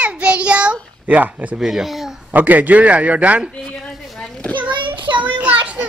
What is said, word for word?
A video? Yeah, it's a video. Yeah. Okay, Julia, you're done? Can we, shall we watch the